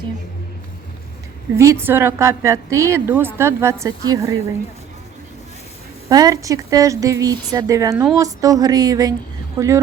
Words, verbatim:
Від сорок п'ять до ста двадцяти гривень. Перчик теж, дивіться, дев'яносто гривень. Кольор